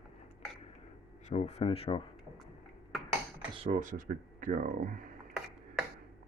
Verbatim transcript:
So we'll finish off the sauce as we go.